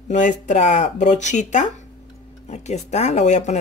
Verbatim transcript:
nuestra brochita. Aquí está, la voy a poner